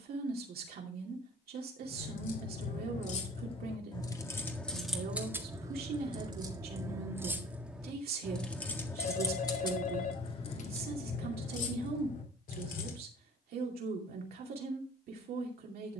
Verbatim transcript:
furnace was coming in just as soon as the railroad could bring it in. The railroad was pushing ahead with the general look. "Dave's here," she whispered hurriedly. "He says he's come to take me home." To his lips, Hale drew and covered him before he could make